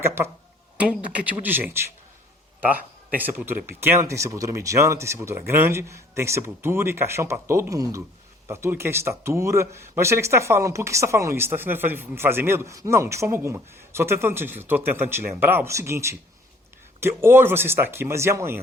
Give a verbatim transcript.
para tudo que é tipo de gente, tá? Tem sepultura pequena, tem sepultura mediana, tem sepultura grande, tem sepultura e caixão para todo mundo, para tudo que é estatura. Mas seria que você está falando, por que você está falando isso? Está tentando me fazer medo? Não, de forma alguma. Só tentando, estou tentando te lembrar o seguinte, que hoje você está aqui, mas e amanhã?